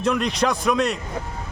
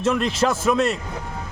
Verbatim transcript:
একজন রিক্সা শ্রমিক